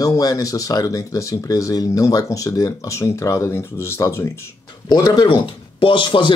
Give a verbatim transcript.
não é necessário dentro dessa empresa, ele não vai conceder a sua entrada dentro dos Estados Unidos. Outra pergunta. Posso fazer